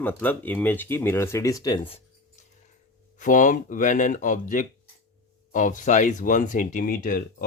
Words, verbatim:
मतलब इमेज की मिरर से distance. Formed when an object of size one centimeter